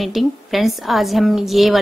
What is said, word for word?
Painting. Friends आज हम ये